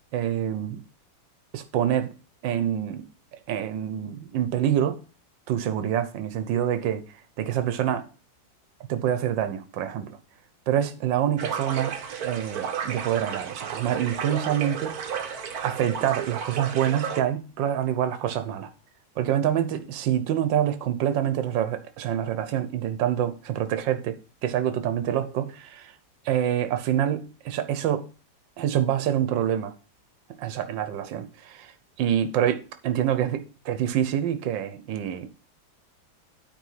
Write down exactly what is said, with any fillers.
eh, exponer en, en- en peligro tu seguridad, en el sentido de que, de que esa persona te puede hacer daño, por ejemplo. Pero es la única forma eh, de poder amar, o sea, amar intensamente, aceptar las cosas buenas que hay, pero al igual las cosas malas. Porque eventualmente, si tú no te hables completamente en la rela- o sea, en la relación, intentando o sea, protegerte, que es algo totalmente loco, eh, al final eso, eso, eso va a ser un problema o sea, en la relación. Y, pero entiendo que es, di- que es difícil y que, y,